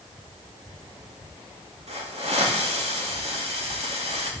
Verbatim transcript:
(no speech)